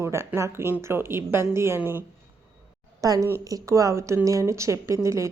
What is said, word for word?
కూడా నాకు ఇంట్లో ఇబ్బంది అని పని ఎక్కువ అవుతుంది అని చెప్పింది లేదు.